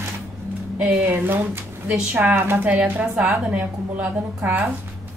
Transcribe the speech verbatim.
é, não deixar a matéria atrasada, né, acumulada no caso.